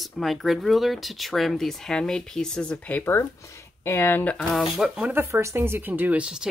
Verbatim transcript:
my grid ruler to trim these handmade pieces of paper. And um, what one of the first things you can do is just take